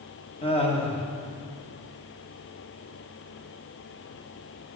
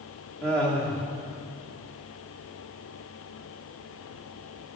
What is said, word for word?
Uh,